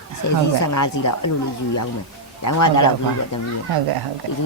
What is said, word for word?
ဆယ်စီဆယ်ငါးစီလောက်အဲ့လိုလေးယူရအောင်မယ်။ရောင်းရတာတော့ပြီးတော့တမီးဟုတ်ကဲ့ဟုတ်ကဲ့